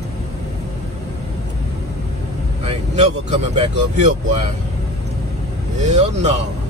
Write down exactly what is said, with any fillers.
I ain't never coming back up here, boy. Hell no.